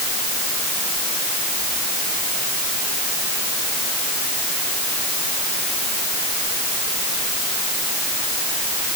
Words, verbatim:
(no speech)